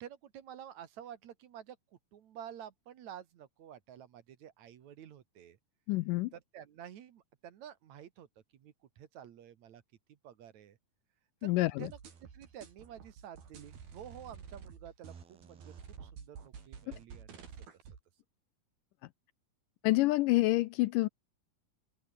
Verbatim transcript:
कुठे ना कुठे मला असं वाटलं, की माझ्या कुटुंबाला पण लाज नको वाटायला. माझे जे आई-वडील होते, हं, हं. तर त्यांनाही त्यांना माहीत होतं, की मी कुठे चाललोय, मला किती पगार आहे. तर कुठे ना बरोबर. कुठेतरी त्यांनी माझी साथ दिली. "हो, हो, आमचा मुलगा त्याला खूप म्हणजे खूप सुंदर नोकरी मिळाली" आणि असं तसं, तसं. हां. म्हणजे मग हे की तुम्ही